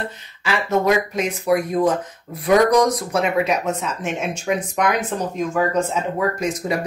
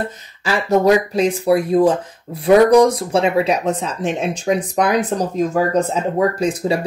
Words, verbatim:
at the workplace for you Virgos, whatever that was happening and transpiring. Some of you Virgos at the workplace could have been